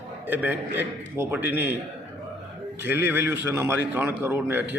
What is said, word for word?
એ bank એક પ્રોપર્ટીની છેલ્લી valuation અમારી ત્રણ કરોડ ને અઠ્યાસી